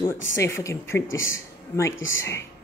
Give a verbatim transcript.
Let's see if we can print this, make this